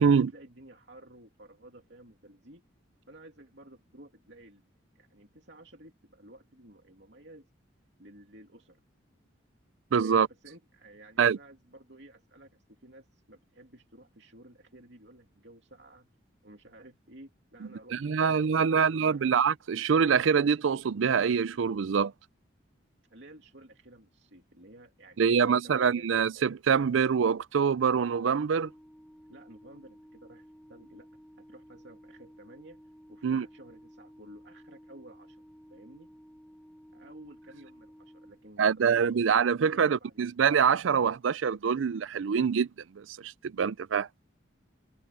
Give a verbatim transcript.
امم بتلاقي الدنيا حر وفرهضه فاهم وتلزيق. فانا عايزك برضه تروح بتلاقي ال- يعني تسعة عشرة دي بتبقى الوقت الم- المميز لل- للاسر. فاهم؟ بس بالظبط. انت يعني حلو. انا عايز برضو ايه اسالك، اصل في ناس ما بتحبش تروح في الشهور الاخيره دي، بيقول لك الجو ساقع ومش عارف ايه، لا انا اروح في لا الشهور لا لا لا، الحر. بالعكس، الشهور الأخيرة دي تقصد بيها أي شهور بالظبط؟ اللي هي الشهور الاخيره من الصيف، اللي هي يعني اللي هي ستة مثلا وتمانية. سبتمبر وأكتوبر ونوفمبر. لا نوفمبر انت كده رايح في الثلج، لا هتروح مثلا في اخر تمانية وفي مم. شهر تسعة كله، اخرك اول عشرة فاهمني، اول كام يوم من عشرة، لكن بقيه ده ب- على الشهور فكرة ده اللي بعدها. بالنسبة لي عشرة و11 دول حلوين جدا، بس عشان تبقى أنت فاهم.